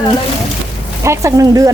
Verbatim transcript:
แพ็คสักหนึ่งเดือน